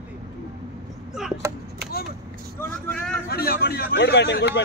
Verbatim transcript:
good batting good batting